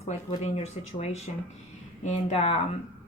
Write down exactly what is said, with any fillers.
with within your situation. And um,